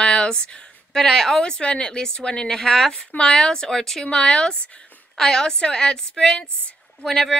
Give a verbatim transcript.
miles, but I always run at least one and a half miles or two miles. I also add sprints whenever